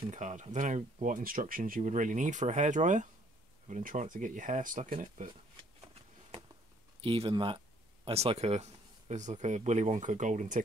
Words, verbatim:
card. I don't know what instructions you would really need for a hairdryer, other than try not to get your hair stuck in it, but even that, it's like a, it's like a Willy Wonka golden ticket.